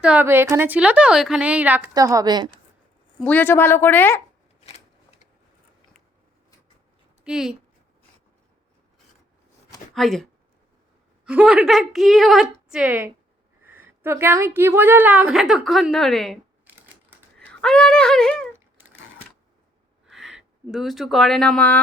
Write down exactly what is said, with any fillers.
রাখতে হবে, এখানে ছিল তো এখানেই রাখতে হবে, বুঝেছো ভালো করে? কি হাই রে, ওটা কি হচ্ছে? তোকে আমি কি বোঝালাম এতক্ষণ ধরে? আরে আরে আরে দুষ্টু করে না মা।